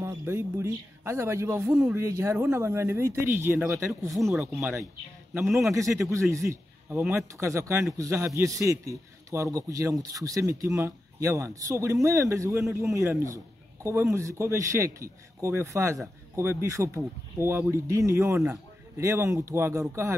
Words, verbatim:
Bayibuli aza bagibavunurire gihariho n'abanywane b'iterigenda batari kuvunura kumarayo na munonga nkesete kuze iziri abamwe tukaza kandi kuzahabye sete twaruga kugira ngo tucuse mitima y'abantu so buri mwebembezi weno ryo mwiramizo ko be muziko be sheki ko be faza ko be bishop o wabuli dini yona reba ngo twagaruka